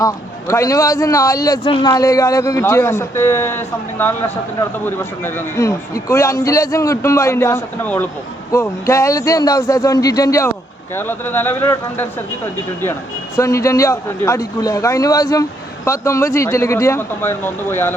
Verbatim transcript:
കഴിഞ്ഞ പ്രാവശ്യം നാല് ലക്ഷം നാലേകാലൊക്കെ കിട്ടിയ ഇക്കുറി അഞ്ചു ലക്ഷം കിട്ടും പോകും. കേരളത്തിൽ എന്താ അവസ്ഥ? ട്വന്റി ട്വന്റി ആവോ? കേരളത്തിൽ നിലവിലെ ട്രെൻഡ് അനുസരിച്ച് ട്വന്റി ട്വന്റി ആണ്. Twenty twenty അടിക്കൂല. കഴിഞ്ഞ പ്രാവശ്യം പത്തൊമ്പത് സീറ്റിൽ കിട്ടിയ